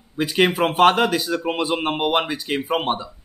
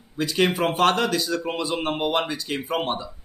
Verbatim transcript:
which came from father. This is a chromosome number one which came from mother.